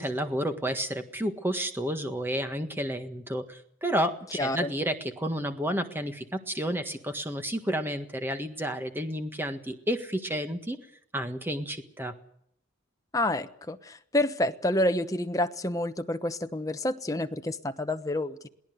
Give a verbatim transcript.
il lavoro può essere più costoso e anche lento, però c'è da Chiaro. dire che con una buona pianificazione si possono sicuramente realizzare degli impianti efficienti anche in città. Ah, ecco. Perfetto, allora io ti ringrazio molto per questa conversazione perché è stata davvero utile.